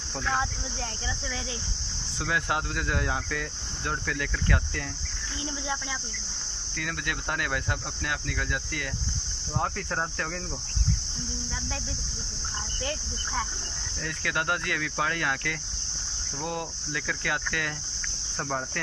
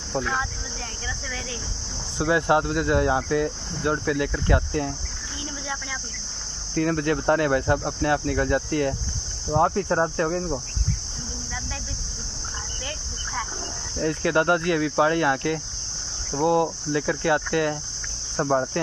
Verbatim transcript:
सात बजे आएगा सवेरे, सुबह सात बजे जो है यहाँ पे जोड़ पे लेकर के आते हैं। तीन बजे अपने आप तीन बजे बता रहे भाई साहब अपने आप निकल जाती है। तो आप ही चराते होगे इनको? पेट दुखा है। इसके दादाजी अभी पहाड़ी यहाँ के, तो वो लेकर के आते हैं, संभालते हैं।